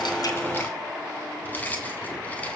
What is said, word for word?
(no speech)